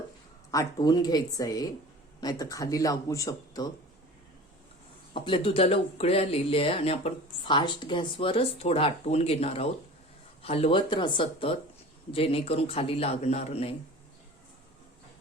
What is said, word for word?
आटवून घ्यायचंय, नाही तर खाली लागू शकतं. आपल्या दुधाला उकळी आलेली आहे आणि आपण फास्ट गॅसवरच थोडं आटवून घेणार आहोत. हलवत राहा सतत, जेणेकरून खाली लागणार नाही.